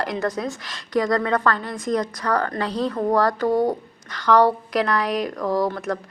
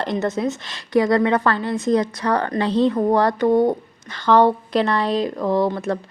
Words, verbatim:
in the sense कि अगर मेरा फाइनेंस ही अच्छा नहीं हुआ तो हाउ कैन आई मतलब